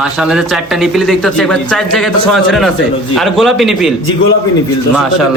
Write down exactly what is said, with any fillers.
মাশাআল্লাহ, চারটা নিপিল দেখতে হচ্ছে, একবার চার জায়গায় তো ছড়াছড়ানো আছে, আর গোলাপি নিপিল। জি গোলাপি নিপিল মাশাআল্লাহ।